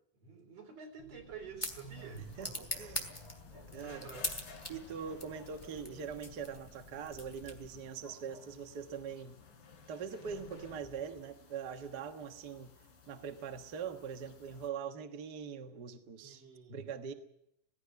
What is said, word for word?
Nunca me atentei pra isso, sabia? É, e tu comentou que geralmente era na tua casa ou ali na vizinhança as festas, vocês também, talvez depois um pouquinho mais velho, né, ajudavam assim na preparação, por exemplo, enrolar os negrinhos, os, os brigadeiros.